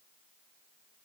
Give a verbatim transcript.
(no speech)